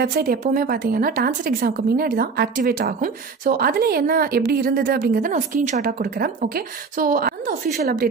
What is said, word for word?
Website எப்போவுமே பார்த்தீங்கன்னா டான்செட் எக்ஸாமுக்கு முன்னாடி தான் ஆக்டிவேட் ஆகும். ஸோ அதில் என்ன எப்படி இருந்தது அப்படிங்கிறத நான் ஸ்க்ரீன்ஷாட்டாக கொடுக்குறேன். ஓகே, ஸோ அந்த அஃபிஷியல் அப்டேட்